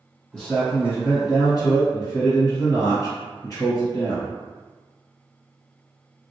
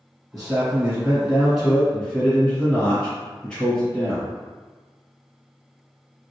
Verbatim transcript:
The sapling is bent down to it and fitted into the notch which holds it down.